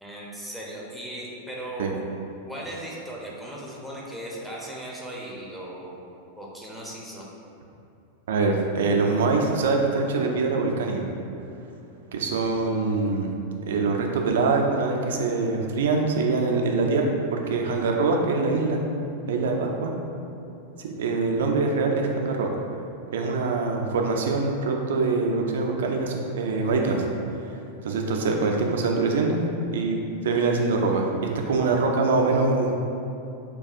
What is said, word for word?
En serio, y Sí. pero ¿cuál es la historia? ¿Cómo se supone que es, hacen eso ahí o, o quién los hizo? A ver, eh, los Moais se sabe que están hechos de piedra volcánica, que son eh, los restos de lava que una vez que se enfrían se quedan en, en la Tierra, porque Hangaroa, que es la isla, la isla de Pascua, sí, eh, el nombre real es Hangaroa. Es una formación producto de erupciones volcánicas eh, marítimas. Entonces esto se, con el tiempo se va endureciendo y termina siendo roca. Y esta es como una roca más o menos